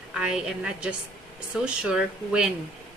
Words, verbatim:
I am not just so sure when